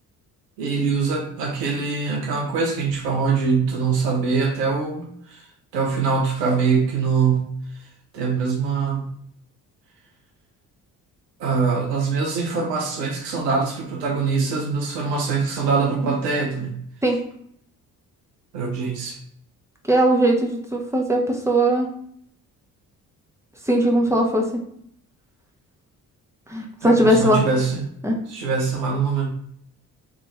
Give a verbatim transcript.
Ele usa aquele, aquela coisa que a gente falou de tu não saber até o, até o final, tu ficar meio que no, tem a mesma, ah, as mesmas informações que são dadas pro protagonista, as mesmas informações que são dadas pra plateia também, Sim, pra audiência. que é o jeito de tu fazer a pessoa sentir como se ela fosse. Se É ela como se tivesse não lá. tivesse, É. se tivesse lá no momento.